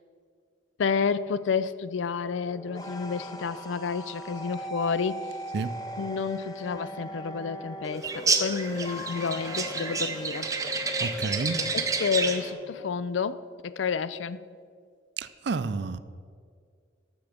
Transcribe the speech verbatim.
Per poter studiare durante l'università, se magari c'era casino fuori, Sì. non funzionava sempre a roba della tempesta. Poi mi mi va meglio se devo dormire. Okay. Mettevo di sottofondo le Kardashian. Ah.